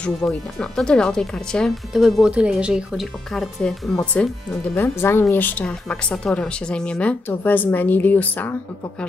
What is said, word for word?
żółwoida. No, to tyle o tej karcie. To by było tyle, jeżeli chodzi o karty mocy, no gdyby. Zanim jeszcze Maxatorem się zajmiemy, to wezmę Niliusa, pokażę